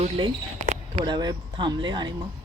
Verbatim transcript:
उरले, थोडा वेळ थांबले आणि मग